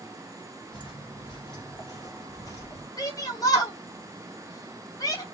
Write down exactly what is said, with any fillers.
Leave me alone! Leave